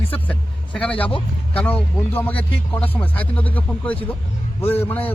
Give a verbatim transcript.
Reception, সেখানে যাব। কেন বন্ধু আমাকে ঠিক কটার সময় সাড়ে তিনটা থেকে ফোন করেছিল, মানে